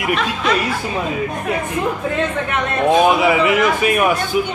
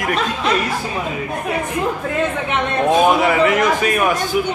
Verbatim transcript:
O que, que é isso, mano? Surpresa, galera. Ó, oh, galera, vem eu sem, ó.